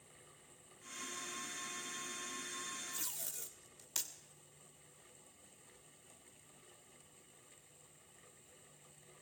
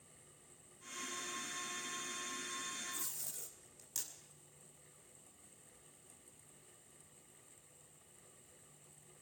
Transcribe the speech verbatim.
(no speech)